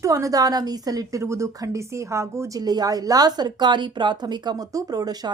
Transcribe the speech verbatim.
ಅನುದಾನ ಮೀಸಲಿಟ್ಟಿರುವುದು ಖಂಡಿಸಿ ಹಾಗೂ ಜಿಲ್ಲೆಯ ಎಲ್ಲಾ ಸರ್ಕಾರಿ ಪ್ರಾಥಮಿಕ ಮತ್ತು ಪ್ರೌಢಶಾಲೆ